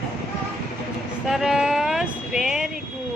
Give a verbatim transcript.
સરસ, very good.